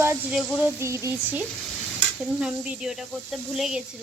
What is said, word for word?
জিরে গুঁড়ো দিয়ে দিয়েছি, আমি ভিডিওটা করতে ভুলে গেছিলাম।